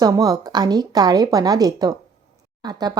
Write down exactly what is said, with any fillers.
चमक आणि काळेपणा देतं. आता